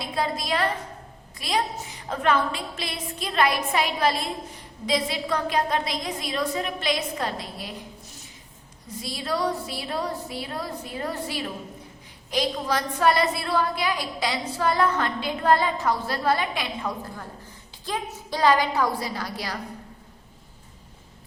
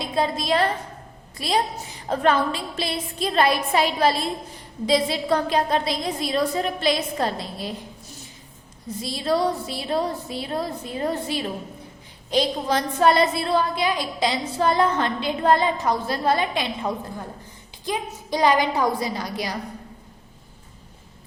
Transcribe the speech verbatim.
कर दिया, क्लियर। अब राउंडिंग प्लेस की राइट साइड वाली डिजिट को हम क्या कर देंगे, जीरो से रिप्लेस कर देंगे, zero zero zero zero zero, एक वंस वाला जीरो आ गया, एक टेंस वाला, हंड्रेड वाला, थाउजेंड वाला, टेन थाउजेंड वाला, ठीक है, इलेवन थाउजेंड आ गया।